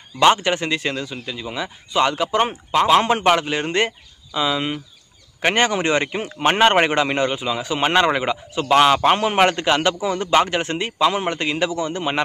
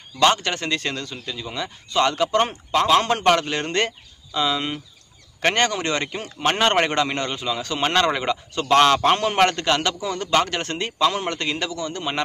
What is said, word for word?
பாக் ஜலசந்தி சேர்ந்ததுன்னு சொல்லி தெரிஞ்சுக்கோங்க. ஸோ அதுக்கப்புறம் பாம்பன் பாலத்திலிருந்து கன்னியாகுமரி வரைக்கும் மன்னார் வளைகுடா மீனவர்கள் சொல்லுவாங்க. ஸோ மன்னார் வளைகுடா. ஸோ பா பாம்பன் பாலத்துக்கு அந்த பக்கம் வந்து பாக் ஜலசந்தி, பாம்பன் பாலத்துக்கு இந்த பக்கம் வந்து மன்னார்